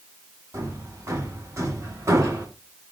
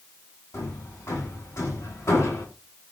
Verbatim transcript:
(no speech)